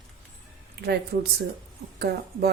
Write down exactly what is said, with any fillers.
dry fruits ఒక